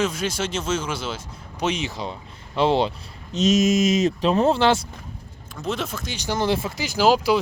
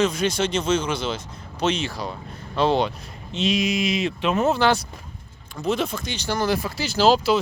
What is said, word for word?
вже сьогодні вигрузилась, поїхала. От. І тому в нас буде фактично, ну не фактично, оптовий